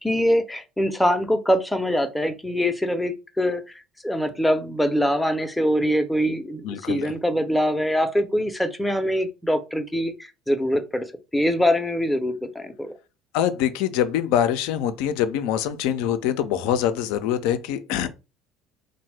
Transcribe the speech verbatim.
कि ये इंसान को कब समझ आता है कि ये सिर्फ़ एक स मतलब बदलाव आने से हो रही है, कोई बिल्कुल, सीज़न का बिल्कुल। बदलाव है या फिर कोई सच में हमें एक डॉक्टर की ज़रूरत पड़ सकती है? इस बारे में भी ज़रूर बताएँ थोड़ा। अ, देखिए जब भी बारिशें होती हैं, जब भी मौसम चेंज होते हैं तो बहुत ज़्यादा ज़रूरत है कि